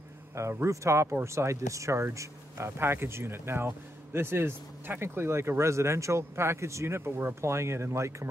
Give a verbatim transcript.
uh, rooftop or side discharge uh, package unit. Now, this is technically like a residential package unit, but we're applying it in light commercial